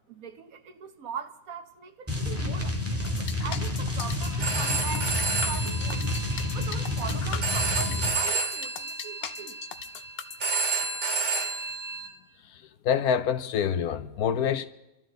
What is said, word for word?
Breaking it into small steps make it feel more achievable. I think the problem is sometimes we start goals but don't follow them properly and leave motivation fatigue. That happens to everyone. Motivation